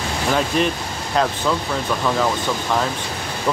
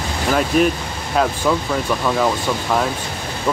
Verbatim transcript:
And I did have some friends I hung out with sometimes, but